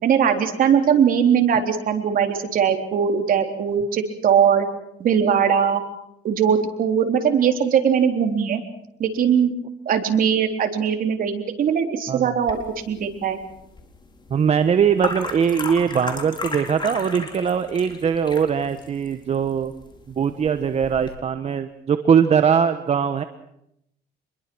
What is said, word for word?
मैंने राजस्थान मतलब main main Rajasthan घूमा है, जैसे जयपुर, उदयपुर, चित्तौड़, भीलवाड़ा, जोधपुर, मतलब ये सब जगह मैंने घूमी है। लेकिन अजमेर अजमेर भी मैं गई हूँ, लेकिन मैंने इससे ज्यादा हाँ और कुछ नहीं देखा है। हम मैंने भी मतलब एक ये भानगढ़ तो देखा था, और इसके अलावा एक जगह और है ऐसी जो भूतिया जगह है राजस्थान में, जो कुलधरा गांव है।